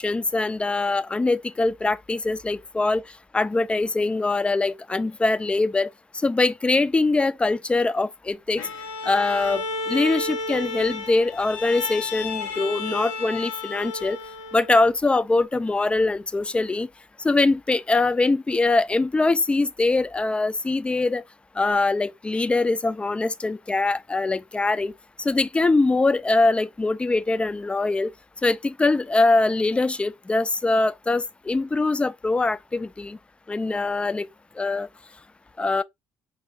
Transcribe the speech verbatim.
and uh, unethical practices like fall advertising or uh, like unfair labor. So by creating a culture of ethics, uh, leadership can help their organization grow not only financial but also about a moral and socially. So when pa- uh, when p- uh, employees sees their uh, see their uh, like leader is a honest and care uh, like caring, so they become more uh, like motivated and loyal. So ethical uh, leadership thus uh, thus improves a proactivity and uh, like uh, uh,